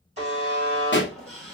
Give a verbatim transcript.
(no speech)